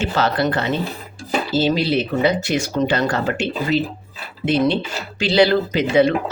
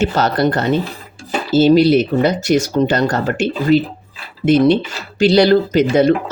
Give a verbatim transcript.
గట్టి పాకం కానీ ఏమీ లేకుండా చేసుకుంటాం కాబట్టి వీ దీన్ని పిల్లలు పెద్దలు